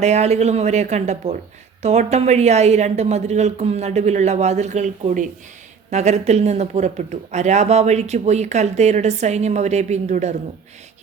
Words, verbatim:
പടയാളികളും അവരെ കണ്ടപ്പോൾ തോട്ടം വഴിയായി രണ്ട് മതിലുകൾക്കും നടുവിലുള്ള വാതിലുകൾ കൂടി നഗരത്തിൽ നിന്ന് പുറപ്പെട്ടു. അരാബ വഴിക്ക് പോയി കൽദയരുടെ സൈന്യം അവരെ പിന്തുടർന്നു.